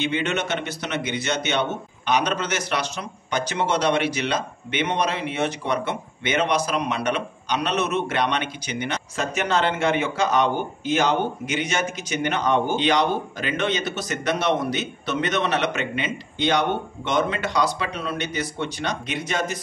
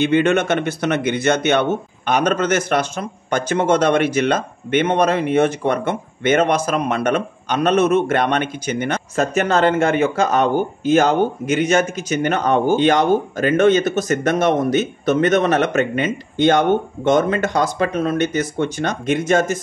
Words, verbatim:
ఈ వీడియోలో కనిపిస్తున్న గిరిజాతి ఆవు ఆంధ్రప్రదేశ్ రాష్ట్రం పశ్చిమ గోదావరి జిల్లా భీమవరం నియోజకవర్గం వీరవాసరం మండలం అన్నలూరు గ్రామానికి చెందిన సత్యనారాయణ గారి యొక్క ఆవు. ఈ ఆవు గిరిజాతికి చెందిన ఆవు. ఈ ఆవు రెండో ఈతకు సిద్ధంగా ఉంది. తొమ్మిదవ నెల ప్రెగ్నెంట్. ఈ ఆవు గవర్నమెంట్ హాస్పిటల్ నుండి తీసుకొచ్చిన గిరిజాతి